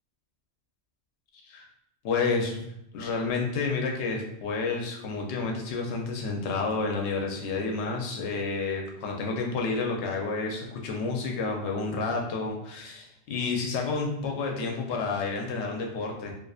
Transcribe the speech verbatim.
Pues realmente, mira que después, como últimamente estoy bastante centrado en la universidad y demás, eh, cuando tengo tiempo libre lo que hago es escucho música, juego un rato y si saco un poco de tiempo para ir a entrenar un deporte.